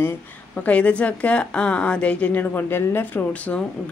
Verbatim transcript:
അപ്പോൾ കൈതച്ചക്ക ആദ്യമായിട്ട് തന്നെയാണ് കൊണ്ട് എല്ലാ ഫ്രൂട്ട്സും